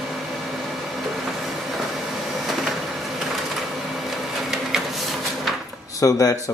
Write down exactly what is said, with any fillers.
So that's